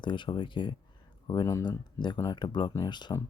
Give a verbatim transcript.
থেকে সবাইকে অভিনন্দন। দেখুন একটা ব্লগ নিয়ে আসলাম।